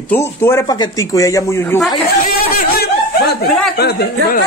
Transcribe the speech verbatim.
Tú, tú eres paquetico y ella muy uñuño. Espérate, espérate, espérate.